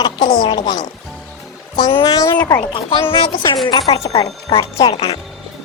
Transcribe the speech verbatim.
ഇടയ്ക്ക് ലീവ് എടുക്കണേ. ചെങ്ങായിനൊന്ന് കൊടുക്കണം, ചെങ്ങായിക്ക് ശമ്പളം കുറച്ച് കൊടു കുറച്ച് കൊടുക്കണം.